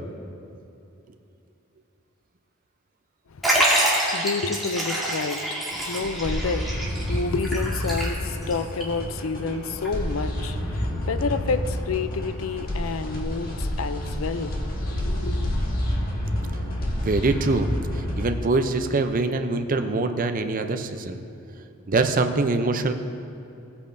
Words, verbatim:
Beautifully described. No wonder movies and songs talk about seasons so much. Weather affects creativity and moods as well. Very true. Even poets describe rain and winter more than any other season. There's something emotional